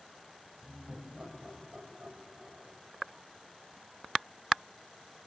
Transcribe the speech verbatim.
(no speech)